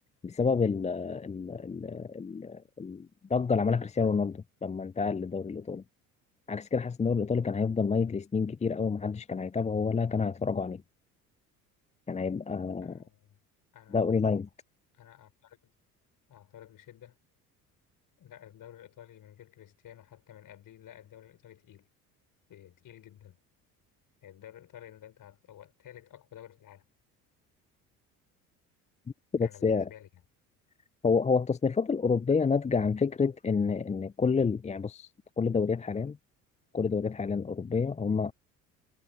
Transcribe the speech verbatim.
بسبب ال ال ال ال- الضجه اللي عملها كريستيانو رونالدو لما انتقل للدوري الايطالي. عكس كده حاسس ان الدوري الايطالي كان هيفضل ميت لسنين كتير قوي، محدش كان هيتابعه ولا كان هيتفرجوا عليه. كان هيبقى أنا دوري ميت. أنا أعترض أعترض بشدة. لا، الدوري الإيطالي من غير كريستيانو حتى من قبليه، لا الدوري الإيطالي تقيل، إيه، تقيل جدا. الدوري الإيطالي اللي أنت هت- هو تالت أقوى دوري في العالم. أنا بس بالنسبة لي يعني. هو هو التصنيفات الأوروبية ناتجة عن فكرة إن إن كل ال... يعني بص، كل الدوريات حاليا كل الدوريات حاليا الأوروبية هم